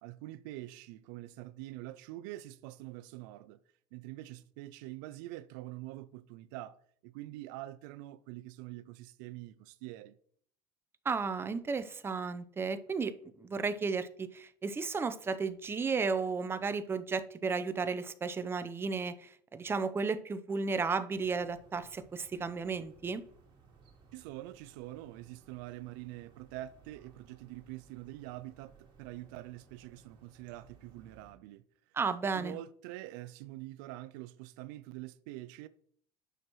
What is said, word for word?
Alcuni pesci, come le sardine o le acciughe, si spostano verso nord, mentre invece specie invasive trovano nuove opportunità e quindi alterano quelli che sono gli ecosistemi costieri. Ah, interessante. Quindi vorrei chiederti, esistono strategie o magari progetti per aiutare le specie marine, eh, diciamo quelle più vulnerabili ad adattarsi a questi cambiamenti? Ci sono, ci sono, esistono aree marine protette e progetti di ripristino degli habitat per aiutare le specie che sono considerate più vulnerabili. Ah, bene. Inoltre, eh, si monitora anche lo spostamento delle specie